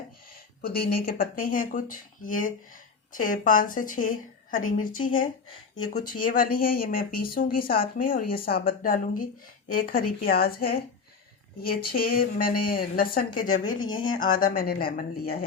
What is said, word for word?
पुदीने के पत्ते हैं कुछ, ये छः पाँच से छः हरी मिर्ची है, ये कुछ ये वाली है, ये मैं पीसूँगी साथ में और ये साबुत डालूँगी। एक हरी प्याज है, ये छः मैंने लहसुन के जवे लिए हैं, आधा मैंने लेमन लिया है।